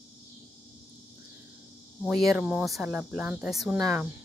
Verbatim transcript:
Muy hermosa la planta, es una